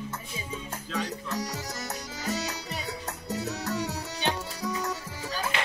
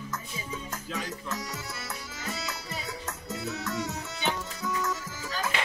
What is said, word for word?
J'y arrive pas.